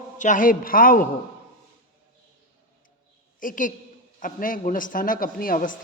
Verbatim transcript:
चाहे भाव हो, एक एक अपने गुणस्थानक अपनी अवस्था